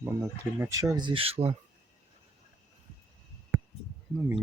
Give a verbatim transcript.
Вона в тримачах зійшла. Ну,